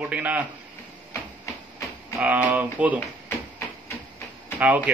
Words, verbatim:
போட்டிங்கன்னா போதும். ஆ ஓகே.